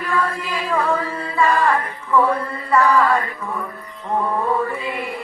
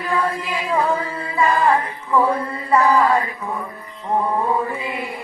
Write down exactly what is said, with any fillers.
যে খোলদার খোলদার খোল ওরে